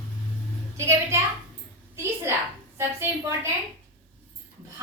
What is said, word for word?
ठीक है बेटा। तीसरा सबसे इम्पोर्टेंट